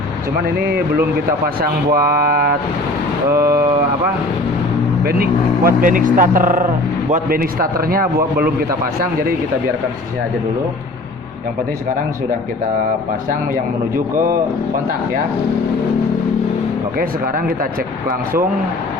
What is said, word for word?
Cuman ini belum kita pasang buat uh, apa? Benik, buat benik starter, buat benik starternya buat belum kita pasang, jadi kita biarkan sisa aja dulu. Yang penting sekarang sudah kita pasang yang menuju ke kontak ya. Oke, sekarang kita cek langsung